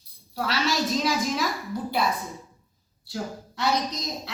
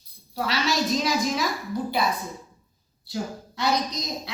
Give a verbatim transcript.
તો આમાંય ઝીણા ઝીણા બુટ્ટા છે. જો આ રીતે